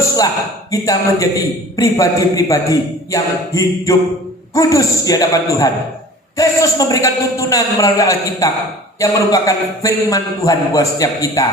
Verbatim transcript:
Teruslah kita menjadi pribadi-pribadi yang hidup kudus di hadapan Tuhan. Yesus memberikan tuntunan melalui Alkitab yang merupakan firman Tuhan buat setiap kita.